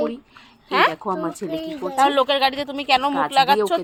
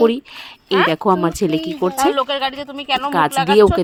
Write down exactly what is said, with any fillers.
করি। এই দেখো আমার ছেলে কি করছে, লোকের গাড়িতে তুমি কেন মুখ লাগাচ্ছ?